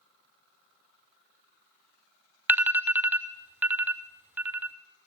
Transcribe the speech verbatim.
(no speech)